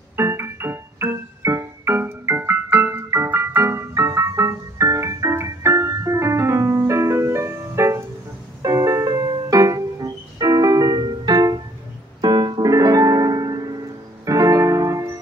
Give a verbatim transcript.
(no speech)